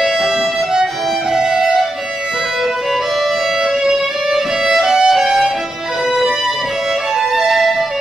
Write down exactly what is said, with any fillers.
(no speech)